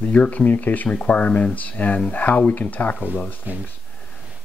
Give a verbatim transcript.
your communication requirements and how we can tackle those things.